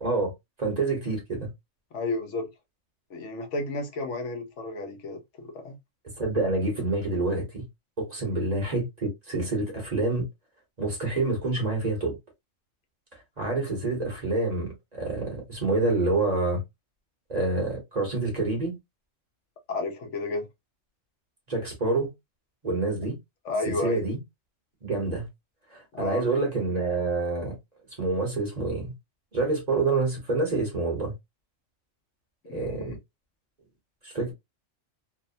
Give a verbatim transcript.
اه فانتازي كتير كده. ايوه بالظبط. يعني محتاج ناس كده معينة هي اللي تتفرج عليه كده تبقى. تصدق انا جه في دماغي دلوقتي، اقسم بالله حته سلسله افلام مستحيل ما تكونش معايا فيها توب. عارف سلسله افلام آه اسمه ايه ده اللي هو آه قراصنة الكاريبي، عارفها كده كده. جاك سبارو والناس دي. ايوه السلسله ايوه. دي جامده. انا عايز اه اقول لك ان آه اسمه ممثل اسمه ايه، جاك سبارو ده انا ناسي فناسي اسمه والله. آه مش فاكر.